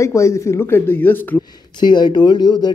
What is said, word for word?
Likewise, if you look at the U S crude, see, I told you that